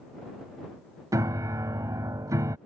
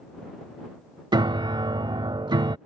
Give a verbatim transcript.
(no speech)